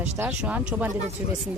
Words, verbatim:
Arkadaşlar şu an Çoban Dede Türbesi'nde.